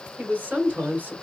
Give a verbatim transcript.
He was sometimes